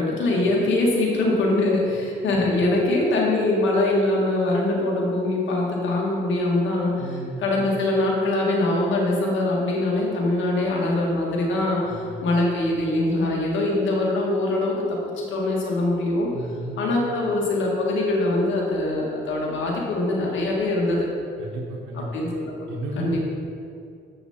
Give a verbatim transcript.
இடத்துல இயற்கையே சீற்றம் கொண்டு அ எனக்கே தண்ணி மழை இல்லாம வறண்டு போன பூமி பார்த்து தாங்க முடியாம தான் கடந்த சில நாட்களாவே நவம்பர், டிசம்பர் அப்டின்னாலே தமிழ்நாடே அலர்ற மாதிரி தான் மழை பெய்யுது இல்லைங்களா? ஏதோ இந்த வருடம் ஓரளவுக்கு தப்பிச்சுட்டோம்னே சொல்ல முடியும். ஆனா கூட ஒரு சில பகுதிகள்ல வந்து அது அதோட பாதிப்பு வந்து நெறையாவே இருந்தது கண்டிப்பா, கண்டிப்பா. அப்டின்னு சொல்லலாம். இன்னும் கண்டிப்பா.